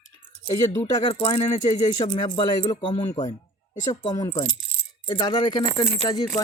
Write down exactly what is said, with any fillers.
এই যে দু টাকার কয়েন এনেছে, এই যে এইসব ম্যাপওয়ালা, এগুলো কমন কয়েন, এসব কমন কয়েন। এই দাদার এখানে একটা নেতাজির কয়েন